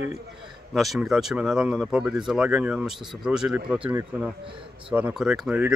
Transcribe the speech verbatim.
našim igračima naravno na pobjedi, zalaganju i onome što su pružili protivniku na stvarno korektnoj igri.